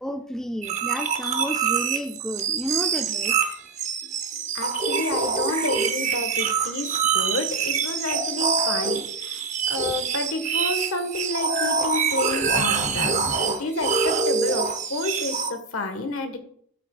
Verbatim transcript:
Oh, please, that song was really good. You know that, right? Actually, I don't agree that it is good. It was actually fine. Uh, but it was something like eating plain pasta. It is acceptable, of course, it's uh, fine and